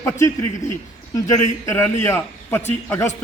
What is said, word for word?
ਪੱਚੀ ਤਰੀਕ ਦੀ ਜਿਹੜੀ ਰੈਲੀ ਆ ਪੱਚੀ ਅਗਸਤ